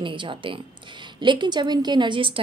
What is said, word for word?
नहीं जाते हैं। लेकिन जब इनकी एनर्जी